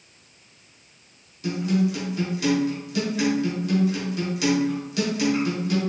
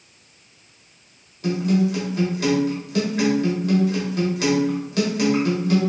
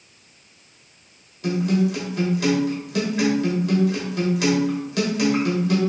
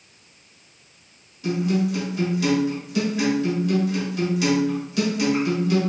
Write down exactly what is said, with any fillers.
(no speech)